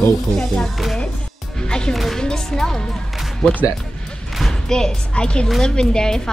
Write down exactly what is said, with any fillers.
Oh, oh, check oh, out oh. this. I can live in the snow. What's that? This. I can live in there if I